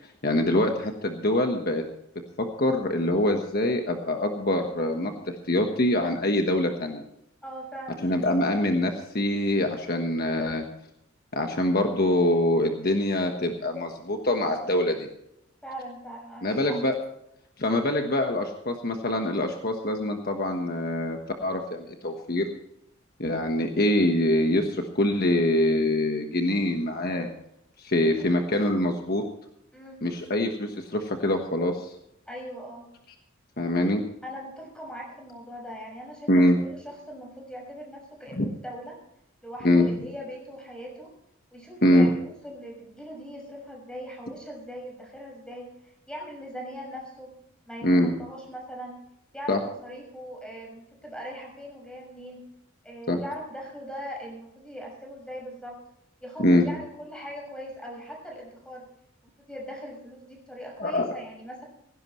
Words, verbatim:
يعني دلوقتي حتى الدول بقت بتفكر اللي هو ازاي ابقى اكبر نقد احتياطي عن اي دولة تانية، اه فعلا. عشان ابقى مأمن نفسي، عشان آه، عشان برضو الدنيا تبقى مظبوطة مع الدولة دي. فعلا فعلا ما عندك بالك حق. بقى فما بالك بقى الاشخاص، مثلا الاشخاص لازم طبعا آه، تعرف يعني ايه توفير، يعني ايه يصرف كل جنيه معاه في في مكانه المظبوط، مم. مش اي فلوس يصرفها كده وخلاص. ايوه اه. فاهماني؟ انا متفقه معاك في الموضوع ده، يعني انا شايفه ان كل امم. شخص المفروض يعتبر نفسه كانه في دوله لوحده، اللي امم. هي بيته وحياته، ويشوف امم. فلوسه اللي بتجيله دي يصرفها ازاي، يحوشها ازاي، يدخرها ازاي، يعمل ميزانيه لنفسه ما امم. يتخطاهاش مثلا، يعرف صح. مصاريفه آه، المفروض تبقى رايحه فين وجايه منين، آه، صح. يعرف دخله ده المفروض يقسمه ازاي بالظبط، يخطط يعني امم. لكل حاجه كويس قوي، حتى الادخار المفروض يدخر الفلوس دي بطريقه كويسه، يعني مثلا